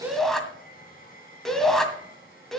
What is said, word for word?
(no speech)